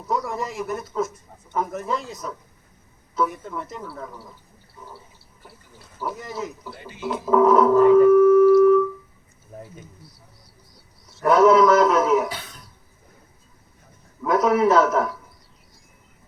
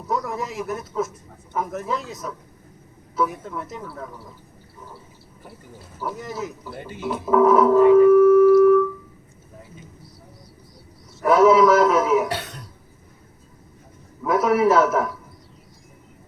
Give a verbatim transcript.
Report हो जाएगी गलत कुछ हम कर जाएंगे सब, तो ये तो मैं तो नहीं डालूंगा। हो गया जी। राजा ने मना कर दिया, मैं तो नहीं डालता।